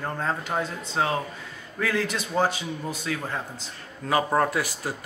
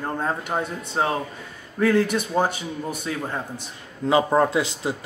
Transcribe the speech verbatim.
don't advertise it, so really just watch and we'll see what happens. Not protest the